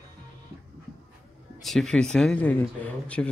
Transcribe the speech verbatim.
其配菜类的。